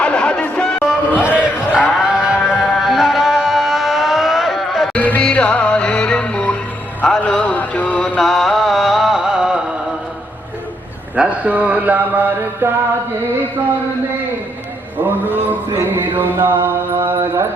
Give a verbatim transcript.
আল হাদিসে বিরাহের মূল আলোচনা রাসূল আমার কাজে করলে অনুপ্রেরণা।